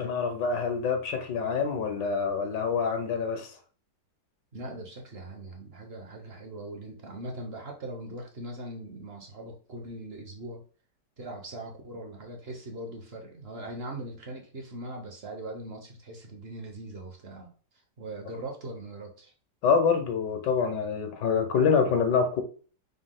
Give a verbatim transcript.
نعرف بقى، هل ده بشكل عام ولا ولا هو عندنا بس؟ لا ده بشكل عام يعني، حاجة حاجة حلوة أوي اللي أنت عامة بقى، حتى لو أنت رحت مثلا مع صحابك كل أسبوع تلعب ساعة كورة ولا حاجة، تحس برضه بفرق. هو أي نعم بنتخانق كتير في الملعب، بس عادي بعد الماتش بتحس إن الدنيا لذيذة وبتاع. وجربت ولا ما جربتش؟ اه برضو طبعا، يعني كلنا كنا بنلعب كورة.